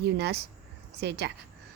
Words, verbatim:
Yunus, say Jack.